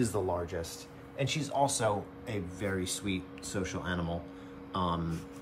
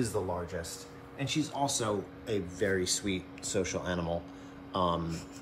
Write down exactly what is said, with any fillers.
is the largest. And she's also a very sweet social animal. Um,